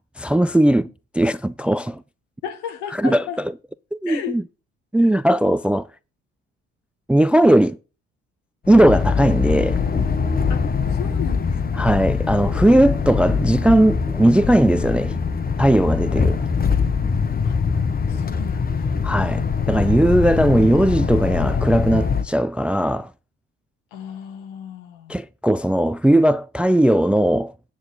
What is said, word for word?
寒すぎるっていうのと、あと、その、日本より緯度が高いんで、はい、あの、冬とか時間短いんですよね。太陽が出てる。はい。だから夕方もよじとかには暗くなっちゃうから、結構その冬場太陽の